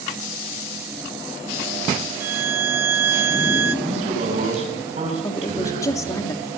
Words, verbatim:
Oh, but it was just like a